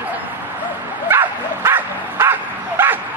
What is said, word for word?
(no speech)